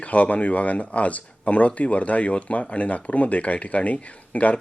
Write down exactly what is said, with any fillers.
हवामान विभागानं आज अमरावती, वर्धा, यवतमाळ आणि नागपूरमध्ये काही ठिकाणी गारपीट